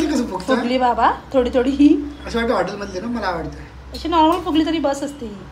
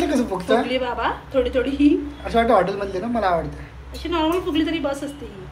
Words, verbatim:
कसं फुगतं फुगली बाबा थोडी थोडी ही असं वाटतं हॉटेल मधली ना मला आवडते अशी नॉर्मल फुगली तरी बस असते ही